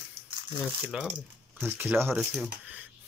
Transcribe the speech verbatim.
El que lo abre. El que lo abre, sí.